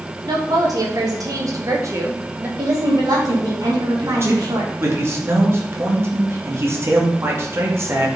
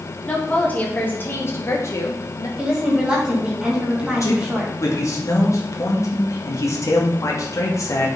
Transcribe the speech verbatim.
No quality of hers attained to virtue. But he listened reluctantly, and her reply was short. With his nose pointing and his tail quite straight, said,